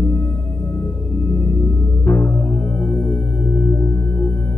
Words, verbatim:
(no speech)